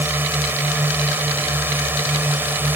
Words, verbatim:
(no speech)